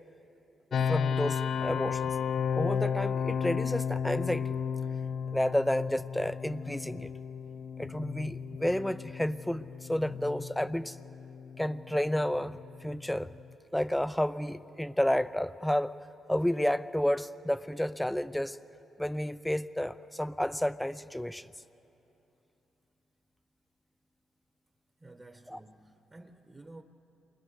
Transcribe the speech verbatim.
from those emotions. Over the time, it reduces the anxiety rather than just uh, increasing it. It would be very much helpful so that those habits can train our future, like uh, how we interact or how, how we react towards the future challenges when we face the, some uncertain situations. Yeah, that's true. And you know,